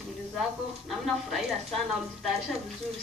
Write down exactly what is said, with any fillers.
video zako na mimi nafurahia sana, ulitayarisha vizuri.